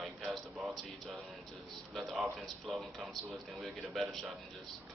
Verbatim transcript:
like pass the ball to each other and just let the offense flow and come to us, then we'll get a better shot than just